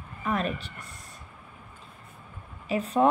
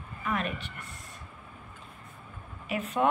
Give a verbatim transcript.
R H S. F of